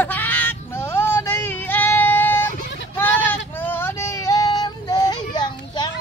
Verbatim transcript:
Hát nữa đi em, hát nữa đi em để dằn trăng.